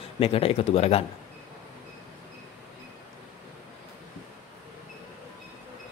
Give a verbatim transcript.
මේකට එකතු කරගන්න.